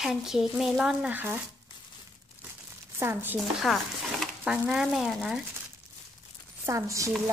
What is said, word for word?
แพนเค้กเมลอนนะคะสามชิ้นค่ะปังหน้าแมวนะสามชิ้น